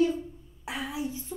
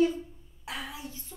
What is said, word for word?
Ai, isso